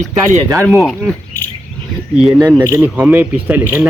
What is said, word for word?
પિસ્તાલીસ હજાર માં એના નજરની હમે પિસ્તાલીસ હજાર